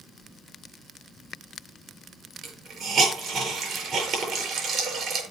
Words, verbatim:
(no speech)